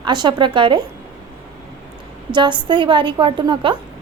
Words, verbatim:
अशा प्रकारे. जास्तही बारीक वाटू नका.